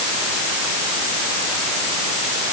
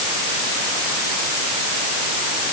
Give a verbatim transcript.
(no speech)